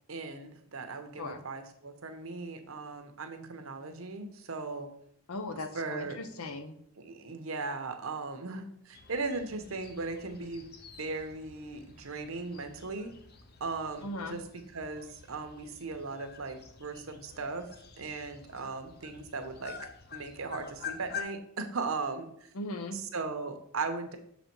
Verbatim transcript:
in that I would give Sure. advice for. For me, um, I'm in criminology, so Oh, that's so for interesting. y yeah, um, it is interesting, but it can be very draining mentally, um, Uh-huh. just because, um, we see a lot of, like, gruesome stuff and, um, things that would, like, make it hard to sleep at night. Um, Mhm. so I would